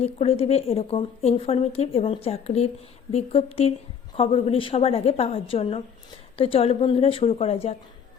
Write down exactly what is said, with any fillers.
Click করে দেবে এরকম ইনফরমেটিভ এবং চাকরির বিজ্ঞপ্তির খবরগুলি সবার আগে পাওয়ার জন্য। তো চলো বন্ধুরা শুরু করা যাক।